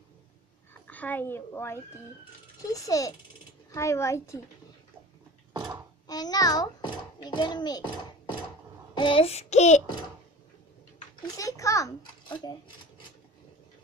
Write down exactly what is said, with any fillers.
Hi, Whitey. He said, hi, Whitey. And now, we're gonna make an escape. He said, come. Okay.